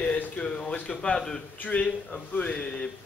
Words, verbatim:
Est-ce qu'on risque pas de tuer un peu les